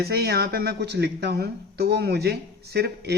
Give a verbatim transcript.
जैसे ही यहाँ पे मैं कुछ लिखता हूँ तो वो मुझे सिर्फ